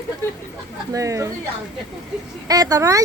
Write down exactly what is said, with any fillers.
네. 에, 따라이.